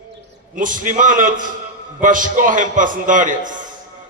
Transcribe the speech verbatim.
muslimanët bashkohen pas ndarjes.